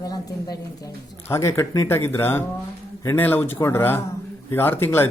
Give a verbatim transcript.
ಹಾಗೆ ಕಟ್ ನೀಟಾಗಿದ್ರಾ? ಎಣ್ಣೆ ಎಲ್ಲ ಉಜ್ಕೊಂಡ್ರಾ? ಈಗ ಆರು ತಿಂಗಳಾಯ್ತು.